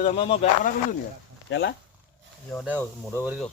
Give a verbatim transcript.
Sama mau bayar apa itu nih? Jalan? Ya udah, mudah beri